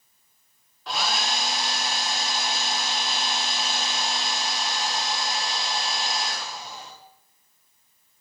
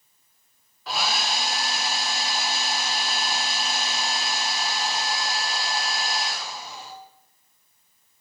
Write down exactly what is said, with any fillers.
(no speech)